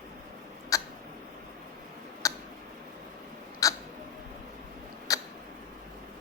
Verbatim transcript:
(no speech)